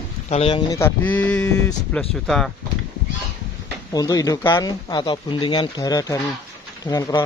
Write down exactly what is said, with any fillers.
Kalau yang ini tadi sebelas juta untuk indukan atau buntingan darah dan dengan